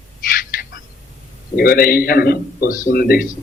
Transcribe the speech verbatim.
এবারে এইখানে প্রশ্ন দেখছি